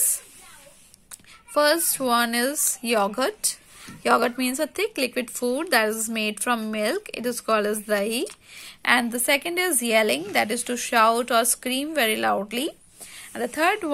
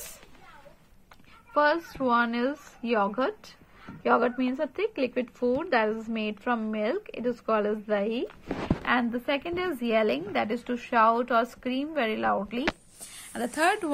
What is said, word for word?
First one is yogurt. Yogurt means a thick liquid food that is made from milk. It is called as dahi. And the second is yelling, that is to shout or scream very loudly. And the third